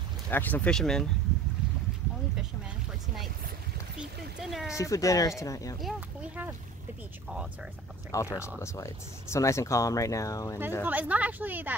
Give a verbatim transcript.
Actually, some fishermen. Only fishermen for tonight's seafood dinner. Seafood dinners tonight, yeah. Yeah, we have the beach all to ourselves right all now. All to ourselves, that's why it's so nice and calm right now. And nice and uh, calm. It's not actually that